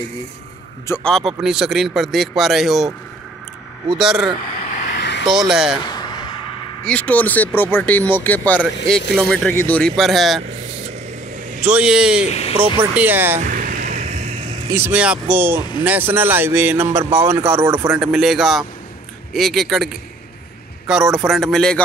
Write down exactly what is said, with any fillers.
जो आप अपनी स्क्रीन पर देख पा रहे हो उधर टोल है। इस टोल से प्रॉपर्टी मौके पर एक किलोमीटर की दूरी पर है। जो ये प्रॉपर्टी है इसमें आपको नेशनल हाईवे नंबर बावन का रोड फ्रंट मिलेगा, एक एकड़ का रोड फ्रंट मिलेगा।